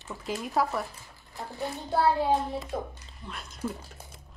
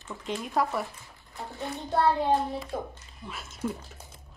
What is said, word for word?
Kau pakai yang itu apa? Aku pakai yang itu ada yang meletup.